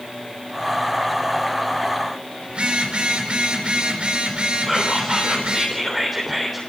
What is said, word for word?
Mobile phone deactivated, mate.